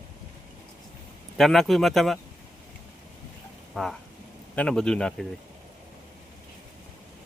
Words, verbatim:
ચાર નાખવી માથામાં? હા એને બધું નાખી દઈ.